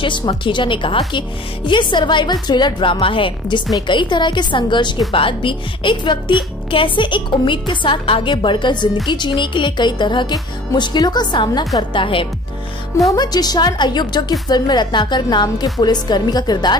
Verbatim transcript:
मखीजा ने कहा कि ये सर्वाइवल थ्रिलर ड्रामा है जिसमें कई तरह के संघर्ष के बाद भी एक व्यक्ति कैसे एक उम्मीद के साथ आगे बढ़कर जिंदगी जीने के लिए कई तरह के मुश्किलों का सामना करता है। मोहम्मद जिशान अय्यूब, जो कि फिल्म में रत्नाकर नाम के पुलिस कर्मी का किरदार